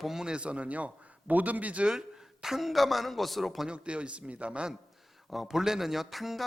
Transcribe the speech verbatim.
본문에서는요 모든 빚을 탕감하는 것으로 번역되어 있습니다만 어, 본래는요 탕감